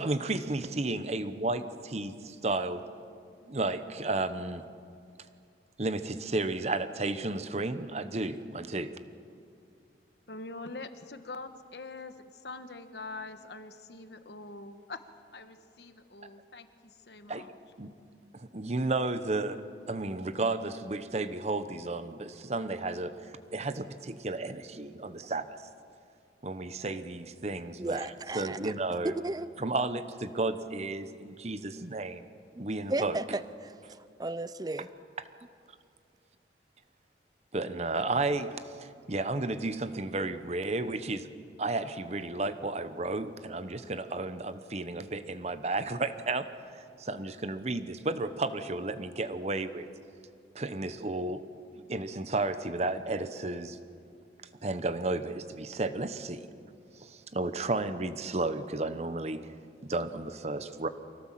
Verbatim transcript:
I'm increasingly seeing a White Teeth style, like, um, limited series adaptation on the screen. I do, I do. From your lips to God's ears, it's Sunday, guys. I receive it all. I receive it all. Thank you so much. I, you know that, I mean, regardless of which day we hold these on, but Sunday has a, it has a particular energy on the Sabbath when we say these things back. So, you know, from our lips to God's ears, in Jesus' name, we invoke. Honestly. But no, I, yeah, I'm going to do something very rare, which is I actually really like what I wrote, and I'm just going to own that I'm feeling a bit in my bag right now. So I'm just going to read this. Whether a publisher will let me get away with putting this all in its entirety without an editor's pen going over it is to be said. But let's see. I will try and read slow because I normally don't on the first row.